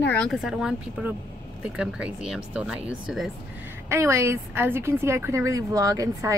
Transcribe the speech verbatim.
around because I don't want people to think I'm crazy. I'm still not used to this. Anyways, as you can see, I couldn't really vlog inside